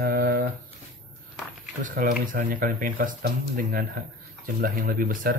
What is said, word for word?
Uh, terus kalau misalnya kalian pengen custom dengan jumlah yang lebih besar,